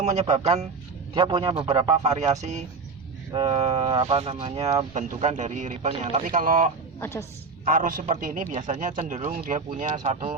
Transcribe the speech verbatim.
menyebabkan dia punya beberapa variasi eh, apa namanya bentukan dari ripple-nya. Tapi kalau arus seperti ini biasanya cenderung dia punya satu